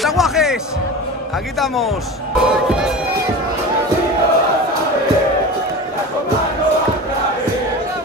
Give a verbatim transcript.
¡Aguajes! Aquí estamos.